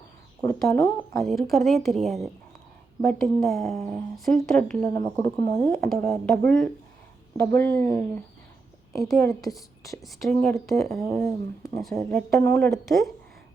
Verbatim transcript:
கொடுத்தாலும் அது இருக்கிறதே தெரியாது. பட் இந்த சில்க் த்ரெட்டில் நம்ம கொடுக்கும்போது அதோட டபுள் டபுள் இது எடுத்து ஸ்ட்ரிங் எடுத்து ரெட்டை நூல் எடுத்து